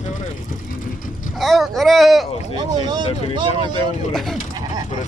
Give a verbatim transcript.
¡Ah, carajo! Oh, sí, sí, definitivamente es un